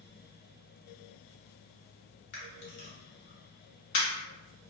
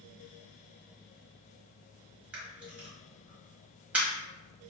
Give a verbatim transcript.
(no speech)